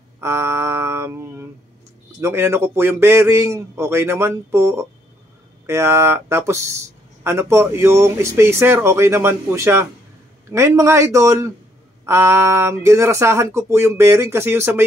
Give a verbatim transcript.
Um, nung inano ko po yung bearing, okay naman po. Kaya, tapos, ano po, yung spacer, okay naman po siya. Ngayon mga idol, um, ginarasahan ko po yung bearing kasi yung sa may